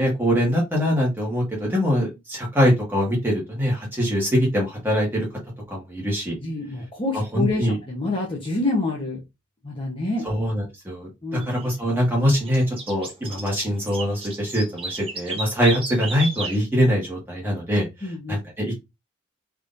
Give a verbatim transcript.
ね、高齢になったななんて思うけど、でも社会とかを見てるとね、はちじゅう過ぎても働いてる方とかもいるし、じもう後ま、期高ほんとに齢者までまだあとじゅうねんもある。まだね。そうなんですよ。うん。だからこそ、なんかもしね、ちょっと今、ま、心臓のそういった手術もしてて、ま、再発がないとは言い切れない状態なので、うんうん。なんかね、い